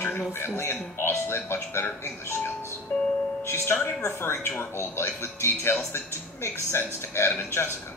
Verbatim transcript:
family and also had much better English skills. She started referring to her old life with details that didn't make sense to Adam and Jessica.